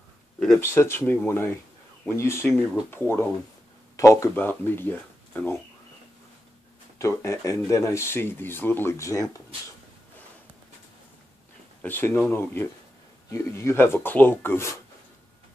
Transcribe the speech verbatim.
It upsets me when I, when you see me report on, talk about media and all, to, and then I see these little examples. I say, no, no, you, you, you have a cloak of